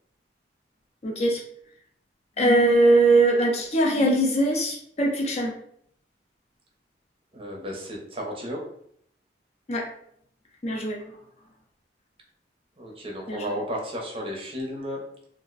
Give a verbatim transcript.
OK. Heu, bah, qui a réalisé Pulp Fiction? Euh, bah, c'est Tarantino. Ouais, bien joué, Ok, donc bien on va joué. repartir sur les films.